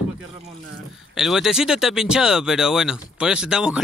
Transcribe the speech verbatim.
El botecito está pinchado, pero bueno, por eso estamos con